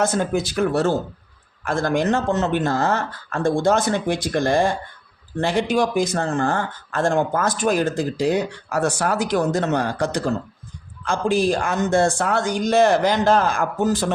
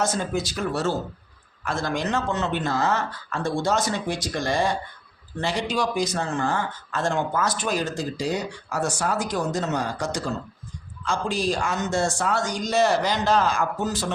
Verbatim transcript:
உதாசீன பேச்சுக்கள் வரும். அது நம்ம என்ன பண்ணணும் அப்படின்னா, அந்த உதாசீன பேச்சுக்களை நெகட்டிவாக பேசினாங்கன்னா அதை நம்ம பாசிட்டிவாக எடுத்துக்கிட்டு அதை சாதிக்க வந்து நம்ம கற்றுக்கணும். அப்படி அந்த சாதி இல்லை வேண்டாம் அப்புடின்னு சொன்ன